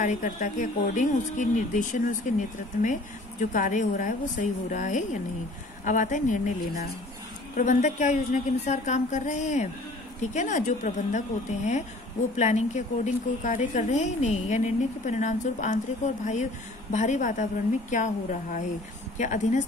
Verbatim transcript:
कार्यकर्ता के अकॉर्डिंग उसके निर्देशन में, उसके नेतृत्व में जो कार्य हो रहा है वो सही हो रहा है या नहीं। अब आता है निर्णय लेना। प्रबंधक क्या योजना के अनुसार काम कर रहे हैं, ठीक है ना। जो प्रबंधक होते हैं वो प्लानिंग के अकॉर्डिंग कोई कार्य कर रहे हैं नहीं, या निर्णय के परिणाम स्वरूप आंतरिक और भारी भारी वातावरण में क्या हो रहा है, क्या अधीनस्थ